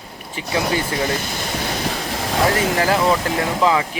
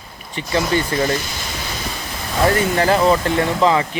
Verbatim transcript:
Chicken പീസുകൾ. അത് ഇന്നലെ ഹോട്ടലിൽ നിന്ന് ബാക്കി